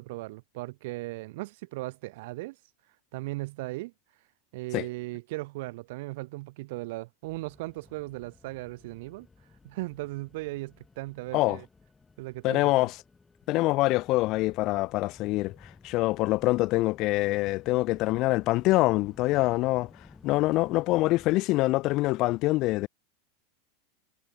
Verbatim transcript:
probarlo, porque no sé si probaste Hades, también está ahí. Sí. Y quiero jugarlo, también me falta un poquito de la, unos cuantos juegos de la saga Resident Evil. Entonces estoy ahí expectante a ver Oh, qué es lo que tengo que hacer. tenemos, tenemos varios juegos ahí para, para seguir. Yo por lo pronto tengo que, tengo que terminar el Panteón. Todavía no, no, no, no, no puedo morir feliz si no, no termino el Panteón de,